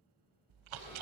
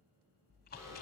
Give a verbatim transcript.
(no speech)